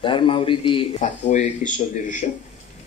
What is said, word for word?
در موردی فتوای که صادر شد